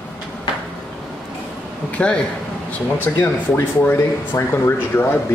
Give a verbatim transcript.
Okay, so once again, forty-four eighty-eight Franklin Ridge Drive.